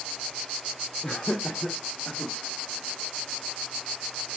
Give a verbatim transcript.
(no speech)